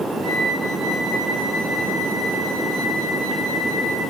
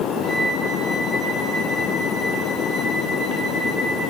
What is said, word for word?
(no speech)